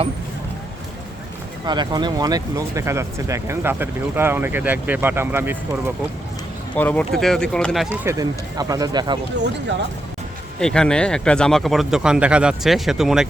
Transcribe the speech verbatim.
আর এখানে অনেক লোক দেখা যাচ্ছে, দেখেন রাতের ভিউটা অনেকে দেখবে, বাট আমরা মিস করবো খুব। পরবর্তীতে যদি কোনোদিন আসি সেদিন আপনাদের দেখাবো। এখানে একটা জামা কাপড়ের দোকান দেখা যাচ্ছে, সেতু মনে